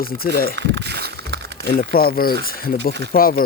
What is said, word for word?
Listen to that in the Proverbs, in the book of Proverbs.